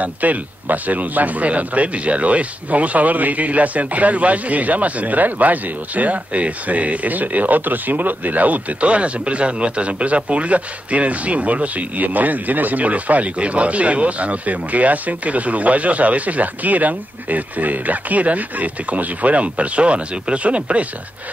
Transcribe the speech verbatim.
Antel, va a ser un va símbolo ser de Antel y ya lo es. Vamos a ver de y, qué. Y la Central Valle se llama Central sí. Valle, o sea, es, sí, eh, sí. Es, es otro símbolo de la U T E. Todas las empresas, nuestras empresas públicas, tienen símbolos y, y emo tienen, tienen símbolos fálicos, emotivos, que hacen que los uruguayos a veces las quieran, este, las quieran, este, como si fueran personas, pero son empresas.